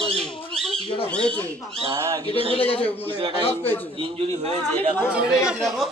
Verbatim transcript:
injury হয়েছে এটা